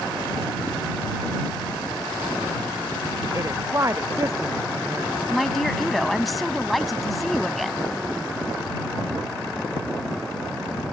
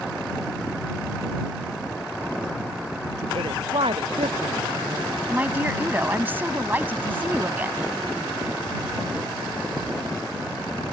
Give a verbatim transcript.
It'll fly the quickly. My dear Udo, I'm so delighted to see you again.